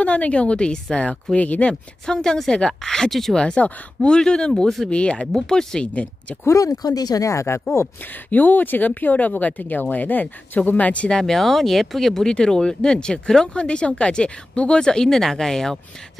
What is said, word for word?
나는 경우도 있어요. 그 얘기는 성장세가 아주 좋아서 물드는 모습이 못 볼 수 있는 이제 그런 컨디션의 아가고, 요 지금 피어러브 같은 경우에는 조금만 지나면 예쁘게 물이 들어오는 지금 그런 컨디션까지 묵어져 있는 아가예요.